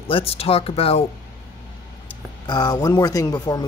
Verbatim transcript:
let's talk about uh, one more thing before moving